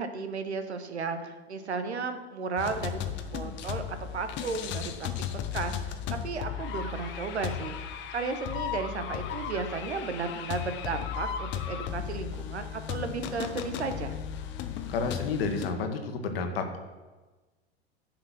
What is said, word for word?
di media sosial, misalnya mural dari bentuk botol atau patung dari plastik bekas. Tapi aku belum pernah coba sih. Karya seni dari sampah itu biasanya benar-benar berdampak untuk edukasi lingkungan atau lebih ke seni saja? Karena seni dari sampah itu cukup berdampak